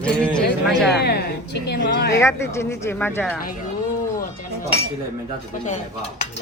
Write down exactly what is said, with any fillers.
진이지 맞아. 이거 띠 진이지 맞아.